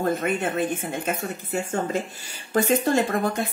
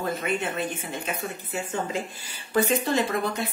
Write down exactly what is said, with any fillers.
o el Rey de Reyes en el caso de que seas hombre, pues esto le provoca